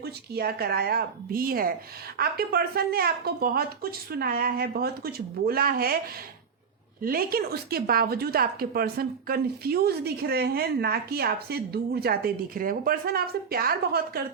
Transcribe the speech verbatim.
कुछ किया कराया भी है। आपके पर्सन ने आपको बहुत कुछ सुनाया है, बहुत कुछ बोला है, लेकिन उसके बावजूद आपके पर्सन कंफ्यूज दिख रहे हैं, ना कि आपसे दूर जाते दिख रहे हैं। वो पर्सन आपसे प्यार बहुत करते